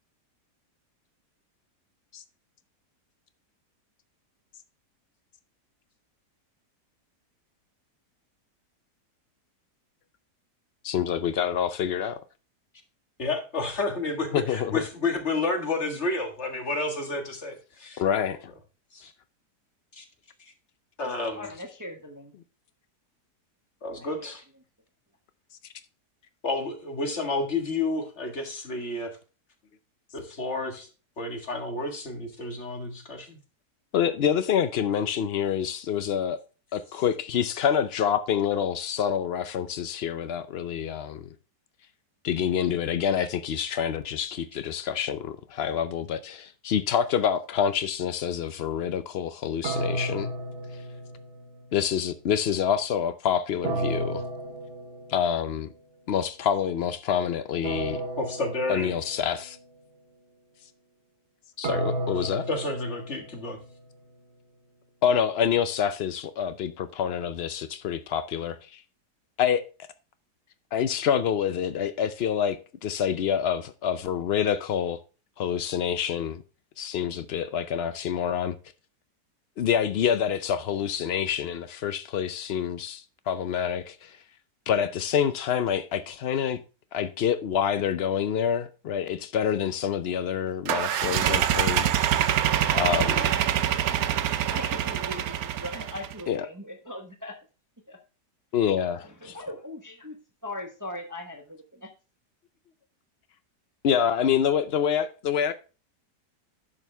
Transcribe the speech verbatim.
Seems like we got it all figured out. Yeah, I mean, we, we, we, we learned what is real. I mean, what else is there to say? Right. Um, let's share the link. That was good. Well, Wissam, I'll give you, I guess, the uh, the floor for any final words, and if there's no other discussion. Well, the other thing I could mention here is there was a a quick. He's kind of dropping little subtle references here without really um, digging into it. Again, I think he's trying to just keep the discussion high level, but he talked about consciousness as a veridical hallucination. This is this is also a popular view, um, most probably most prominently of Anil Seth. Sorry, what, what was that? That's right. Keep, keep going. Oh no, Anil Seth is a big proponent of this. It's pretty popular. I I struggle with it. I, I feel like this idea of a veridical hallucination seems a bit like an oxymoron. The idea that it's a hallucination in the first place seems problematic, but at the same time, I, I kind of I get why they're going there, right? It's better than some of the other metaphors I've heard. Um, yeah. Yeah. Sorry, sorry, I had a little. Yeah, I mean the way the way I, the way I